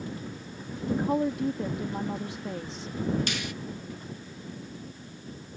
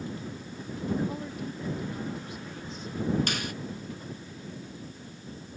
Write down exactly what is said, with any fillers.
The color deepened in my mother's face.